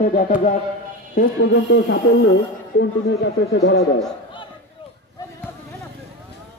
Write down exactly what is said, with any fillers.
দেখা যাক শেষ পর্যন্ত সাফল্য কোন টিমের কাছে এসে ধরা দেয়।